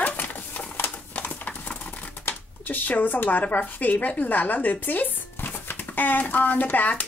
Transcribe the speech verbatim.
Just shows a lot of our favorite Lala Loopsies. And on the back